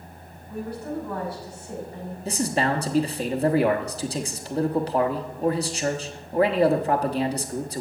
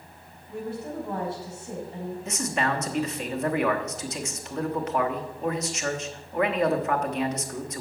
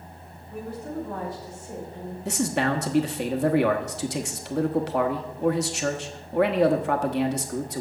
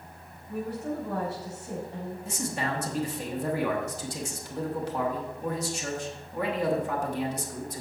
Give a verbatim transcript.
We were still obliged to sit and... This is bound to be the fate of every artist who takes his political party, or his church, or any other propagandist group to